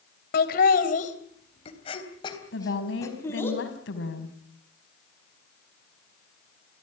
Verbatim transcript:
Am I crazy? The valet then left the room.